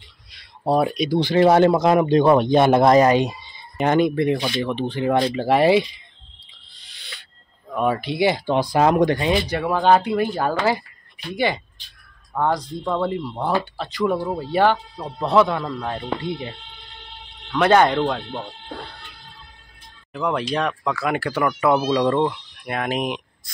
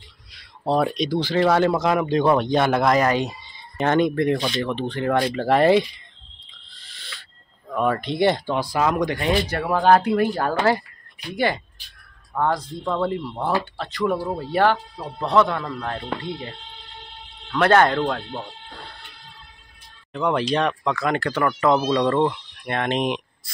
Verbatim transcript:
और ये दूसरे वाले मकान अब देखो भैया लगाया है, यानी देखो देखो दूसरे वाले लगाया है। और ठीक है, तो शाम को दिखाएंगे जगमगाती वही डाल रहे हैं। ठीक है, आज दीपावली बहुत अच्छो लग रहा भैया और बहुत आनंद आए रो। ठीक है, मज़ा आए रो आज बहुत। देखो भैया मकान कितना टॉप लग रहा, यानी